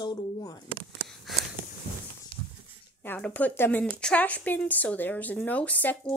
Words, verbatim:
episode one. Now to put them in the trash bin so there's no sequel